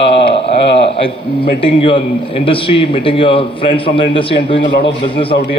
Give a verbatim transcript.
Uh, uh, meeting your industry, meeting your friends from the industry and doing a lot of business out here.